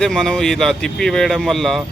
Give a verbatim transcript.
మనం ఇలా తిప్పి వేయడం వల్ల